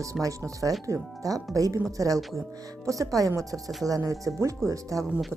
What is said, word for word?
смачно з фетою та бейбі-моцарелкою. Посипаємо це все зеленою цибулькою, ставимо